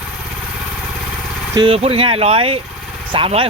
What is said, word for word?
คือพูดง่ายร้อยสามร้อย